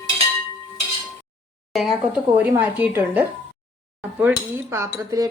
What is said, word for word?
തേങ്ങാക്കൊത്ത് കോരി മാറ്റിയിട്ടുണ്ട്. അപ്പോൾ ഈ പാത്രത്തിലേക്ക്